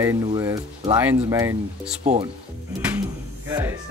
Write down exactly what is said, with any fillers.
with lion's mane spawn. Guys.